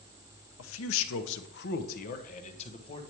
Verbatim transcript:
A few strokes of cruelty are added to the portrait.